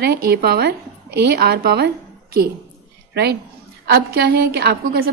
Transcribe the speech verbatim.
A power A R power के, right. अब क्या है कि आपको कैसे